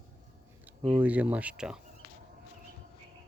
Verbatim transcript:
ওই যে মাছটা।